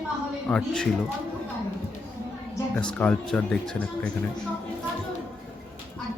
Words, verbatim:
Art ছিল। একটা sculpture দেখছেন একটা এখানে।